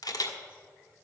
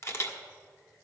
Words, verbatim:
(no speech)